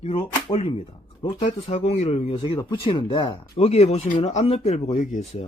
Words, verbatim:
위로 올립니다. 록타이트 사공일을 여기다 붙이는데, 여기에 보시면은 앞옆배를 보고 여기 있어요.